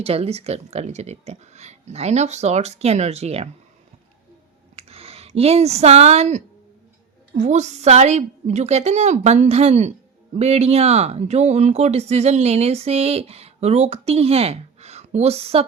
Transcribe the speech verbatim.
जल्दी से कर, कर लीजिए, देखते हैं। नाइन ऑफ सॉर्ड्स की एनर्जी है। ये इंसान वो सारी जो कहते हैं ना बंधन, बेड़ियां जो उनको डिसीजन लेने से रोकती हैं, वो सब